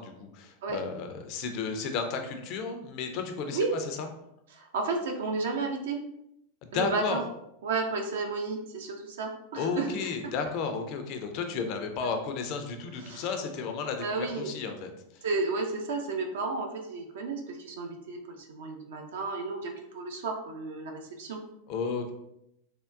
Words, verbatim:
Du coup, Ouais. heu, c'est de c'est dans ta culture, mais toi tu connaissais Oui! pas, c'est ça? En fait, c'est qu'on est jamais invité, le matin. D'accord! Ouais, pour les cérémonies, c'est surtout ça. OK, d'accord, OK, OK. Donc toi, tu en avais pas connaissance du tout de tout ça, c'était vraiment la Bah découverte oui, aussi, en fait? c'est ouais, c'est ça, c'est mes parents, en fait, ils connaissent parce qu'ils sont invités pour les cérémonies du matin et nous, on vient que pour le soir, pour le la réception. OK.